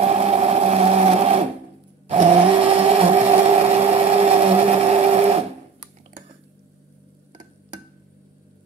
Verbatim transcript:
(no speech)